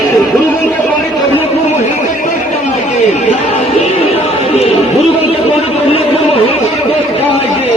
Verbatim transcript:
गुरुगुल के